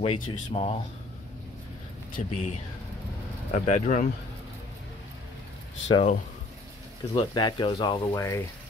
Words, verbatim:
way too small to be a bedroom. So, because look, that goes all the way